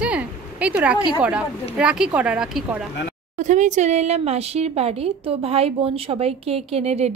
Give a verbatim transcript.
এই তো রাখি করা রাখি করা রাখি করা প্রথমেই চলে এলাম মাসির বাড়ি। তো ভাই বোন সবাই কেক এনে রেডি